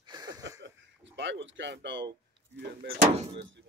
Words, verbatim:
Spike was kind of dog. You didn't mess with him.